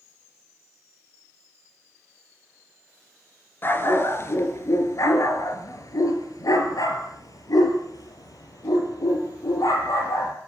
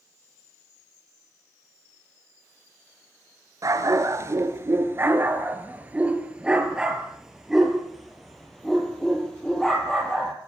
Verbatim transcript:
(no speech)